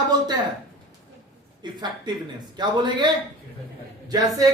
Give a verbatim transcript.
बोलते हैं? इफेक्टिवनेस। क्या बोलेंगे? जैसे